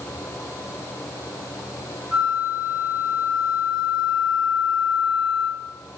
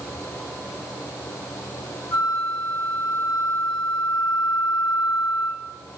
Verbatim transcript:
(no speech)